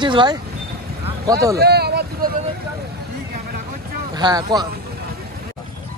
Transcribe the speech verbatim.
ভাই কত হলো? হ্যাঁ